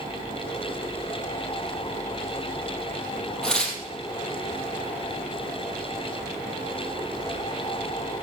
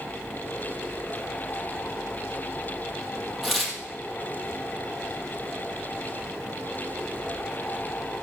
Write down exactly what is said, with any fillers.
(no speech)